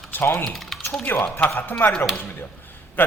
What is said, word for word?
정의, 초기화 다 같은 말이라고 보시면 돼요.